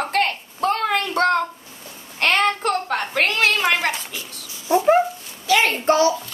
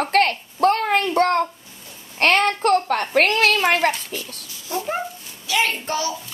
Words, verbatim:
Okay, Boomerang Bro and Koopa, bring me my recipes. Okay? There you go.